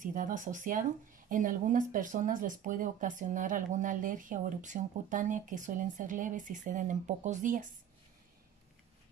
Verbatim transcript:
asociado. En algunas personas les puede ocasionar alguna alergia o erupción cutánea que suelen ser leves y se dan en pocos días.